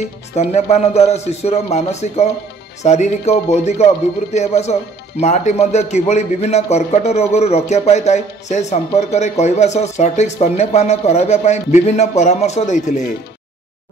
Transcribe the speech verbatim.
स्तन्यपान द्वारा शिशुर मानसिक शारीरिक और बौद्धिक अभिवृद्धि होगा सह माटी मध्य किभली विभिन्न कर्कट रोगरू रक्षा पाई थाए से संपर्क में कहवा सह सठिक स्तन्यपान कराइबा पई विभिन्न परामर्श देइथिले।